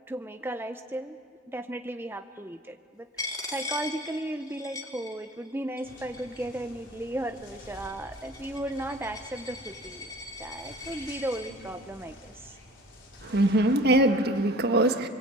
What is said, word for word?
to make our lifestyle, definitely we have to eat it. But psychologically, we'll be like, oh, it would be nice if I could get an idli or dosa. That we would not accept the food we eat. That would be the only problem, I guess. Mm-hmm. I agree because